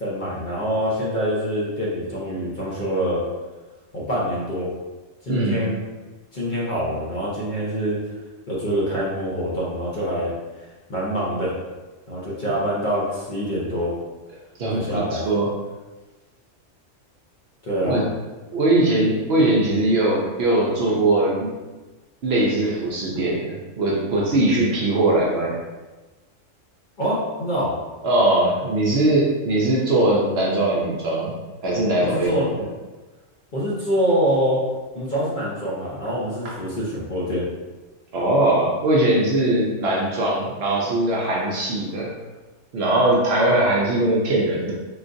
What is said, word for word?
在卖，然后现在就是店里终于装修了我、哦、半年多，今天、嗯、今天好了，然后今天是有做个开幕活动，然后就还蛮忙的，然后就加班到十一点多，这样不错。对啊。我以前我以前其实也有也有做过类似服饰店的，我我自己去批货来卖。哦，那哦，你是你是做男装女装还是哪种类型？我是做我们主要是男装嘛，然后我们是服饰选货店。哦，我以前是男装，然后是一个韩系的，然后台湾的韩系都是骗人的。